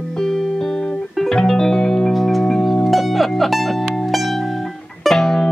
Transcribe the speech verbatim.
(no speech)